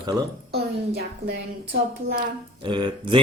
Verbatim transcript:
Bakalım. Oyuncaklarını topla. Evet.